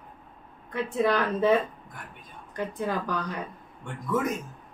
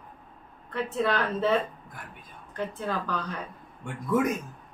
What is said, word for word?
कचरा अंदर, garbage out. कचरा बाहर, but good in.